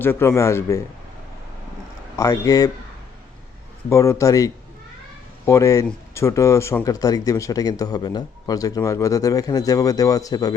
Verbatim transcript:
পর্যায়ক্রমে আসবে। আগে বড় তারিখ পরে ছোট সংখ্যার তারিখ দেবেন, সেটা কিন্তু হবে না, পর্যায়ক্রমে আসবে। অর্থাৎ এখানে যেভাবে দেওয়া আছে